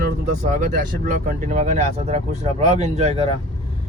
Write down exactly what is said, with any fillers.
तुमचं स्वागत आहे. असे ब्लॉग कंटिन्यू बघा आणि असा जरा खुश राहा, ब्लॉग एन्जॉय करा.